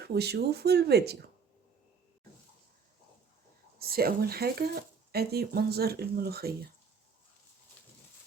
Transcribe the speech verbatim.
وشوفوا الفيديو. بس أول حاجة ادي منظر الملوخية.